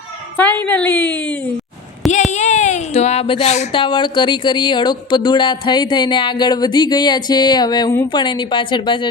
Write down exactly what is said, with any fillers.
Finally યે યે તો આ બધા ઉતાવળ કરી કરી અડોક પદુડા થઈ થઈને આગળ વધી ગયા છે. હવે હું પણ એની પાછળ પાછળ